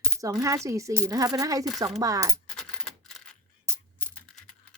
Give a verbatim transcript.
สองห้าสี่สี่นะคะเป็นให้สิบสองบาท